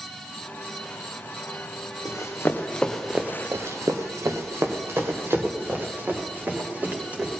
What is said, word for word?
(no speech)